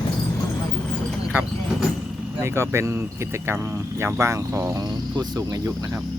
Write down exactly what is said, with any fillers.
ครับนี่ก็เป็นกิจกรรมยามว่างของผู้สูงอายุนะครับ